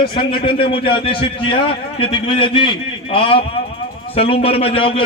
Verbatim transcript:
संगठन ने मुझे आदेशित किया कि दिग्विजय जी आप सलूम्बर में जाओगे।